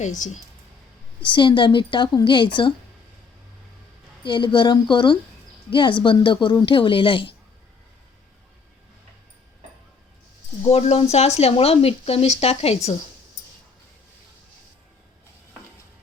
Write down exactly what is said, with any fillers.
घ्यायची. सेंधा मीठ टाकून घ्यायचं. तेल गरम करून गॅस बंद करून ठेवलेला आहे. गोड लोणचं असल्यामुळं मीठ कमीच टाकायचं.